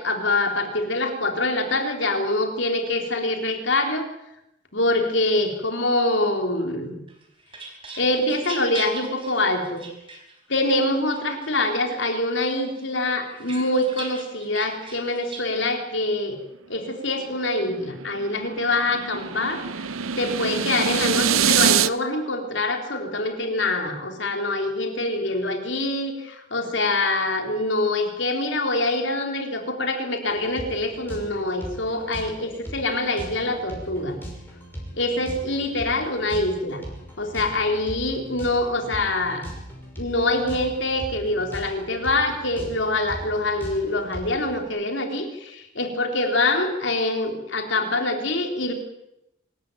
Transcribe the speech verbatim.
A a partir de las cuatro de la tarde ya uno tiene que salir del callo porque es como eh, empieza el oleaje un poco alto. Tenemos otras playas, hay una isla muy conocida aquí en Venezuela que esa sí es una isla, ahí la gente va a acampar, se puede quedar en la noche, pero ahí no vas a encontrar absolutamente nada, o sea, no hay gente viviendo allí, o sea, no es que mira voy a ir a donde el kiosco para que me carguen el teléfono, no, eso, ese se llama la isla La Tortuga, esa es literal una isla, o sea, ahí no, o sea, no hay gente que viva, o sea, la gente va, que los, los, los aldeanos, los que viven allí, es porque van, eh, acampan allí y